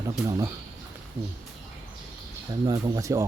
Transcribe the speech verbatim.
น้องพี่น้องเนาะแถมน้อยผมก็สิออก